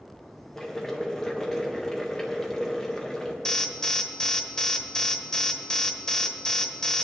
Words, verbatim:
(no speech)